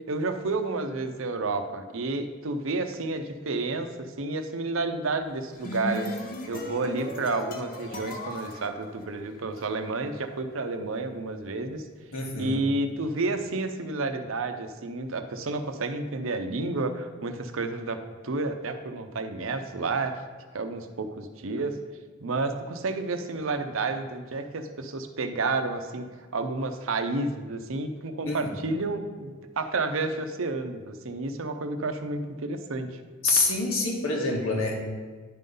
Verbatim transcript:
Eu já fui algumas vezes à Europa e tu vê assim a diferença assim, e a similaridade desses lugares. Eu vou ali para algumas regiões colonizadas do Brasil pelos alemães, já fui para a Alemanha algumas vezes Uhum. e tu vê assim a similaridade assim, a pessoa não consegue entender a língua, muitas coisas da cultura, até por não estar imerso lá, ficar alguns poucos dias, mas tu consegue ver a similaridade de onde é que as pessoas pegaram assim algumas raízes assim que Uhum. compartilham através do oceano, assim, isso é uma coisa que eu acho muito interessante. Sim, sim, por exemplo, né?